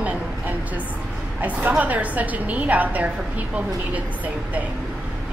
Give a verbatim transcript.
and, and just I saw there was such a need out there for people who needed the same thing.